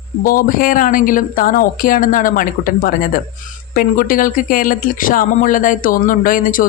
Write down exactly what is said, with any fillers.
Bob hair ആണെങ്കിലും താൻ okay ആണെന്നാണ് മണിക്കുട്ടൻ പറഞ്ഞത്. പെൺകുട്ടികൾക്ക് കേരളത്തിൽ ക്ഷാമമുള്ളതായി തോന്നുന്നുണ്ടോ എന്ന് ചോദിച്ചു